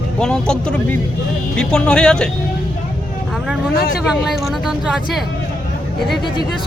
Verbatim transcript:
গণতন্ত্র বিপন্ন হয়ে আছে? আপনার মনে হচ্ছে বাংলায় গণতন্ত্র আছে? এদেরকে জিজ্ঞেস